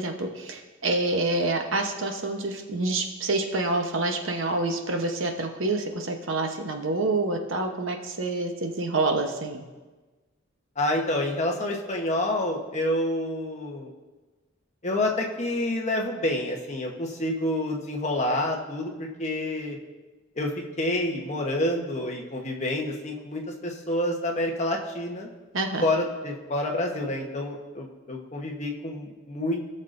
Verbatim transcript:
Exemplo, eh, a situação de f de ser espanhola, falar espanhol, isso pra você é tranquilo? Você consegue falar, assim, na boa, tal? Como é que você você desenrola, assim? Ah, então, em relação ao espanhol, eu eu até que levo bem, assim, eu consigo desenrolar tudo, porque eu fiquei morando e convivendo, assim, com muitas pessoas da América Latina, Aham. fora de fora Brasil, né, então eu eu convivi com muito